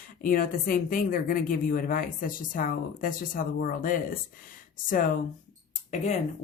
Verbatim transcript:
You know, at the same thing, they're going to give you advice. That's just how, that's just how the world is. So again,